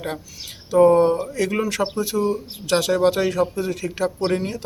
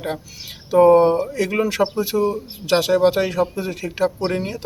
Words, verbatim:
একটা। তো এগুলো সব কিছু যাচাই বাছাই সব কিছু ঠিকঠাক করে নিয়ে